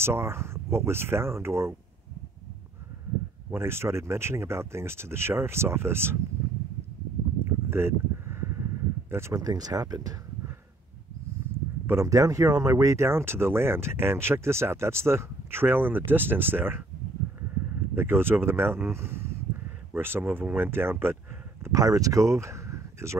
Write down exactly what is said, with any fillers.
saw what was found, or when I started mentioning about things to the sheriff's office, that that's when things happened. But I'm down here on my way down to the land, and check this out. That's the trail in the distance there that goes over the mountain where some of them went down, but the Pirates Cove is right